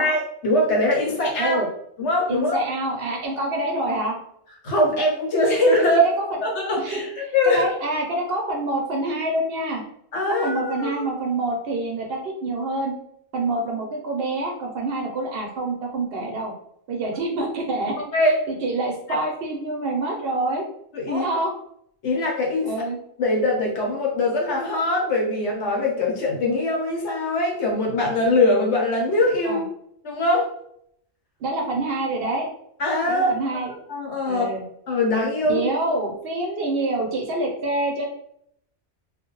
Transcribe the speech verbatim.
Đúng không? Cái đấy là Inside Out, đúng không? Đúng Inside không? Out, à em coi cái đấy rồi hả? Không, em cũng chưa xem. Cái đấy có phần... cái đấy, à cái đấy có phần một, phần hai luôn nha. À. Có phần một, phần hai, mà phần một thì người ta thích nhiều hơn. Phần một là một cái cô bé, còn phần hai là cô à không, tao không kể đâu. Bây giờ chị mà kể okay. thì chị lại spoil phim như mày mất rồi. Ý, không? Ý là cái Inside ừ. đấy, đợt đấy có một đợt rất là hot, bởi vì em nói về kiểu chuyện tình yêu hay sao ấy, kiểu một bạn là lửa, một bạn là nước yêu, à. Đúng không? Đó là phần hai rồi đấy. À, phần hai. Ờ, ừ. ờ, đáng yêu. Nhiều, phim thì nhiều, chị sẽ liệt kê cho